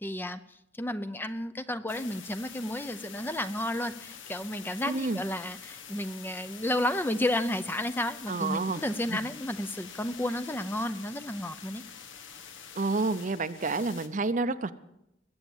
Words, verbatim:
Thì, à, khi mà mình ăn cái con cua đấy mình chấm với cái muối thực sự nó rất là ngon luôn. Kiểu, mình cảm giác như, Ừm. kiểu là, mình, à, lâu lắm rồi mình chưa được ăn hải sản hay sao ấy, mặc dù mình cũng Ờ. thường xuyên ăn ấy, nhưng mà thực sự con cua nó rất là ngon, nó rất là ngọt luôn ấy. Ồ, nghe bạn kể là mình thấy nó rất là